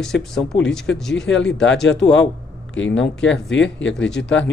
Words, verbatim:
percepção política de realidade atual. Quem não quer ver e acreditar nisso